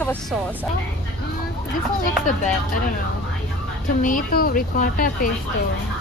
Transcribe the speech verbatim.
What sauce? Mm, this one looks the best. I don't know. Tomato ricotta pesto.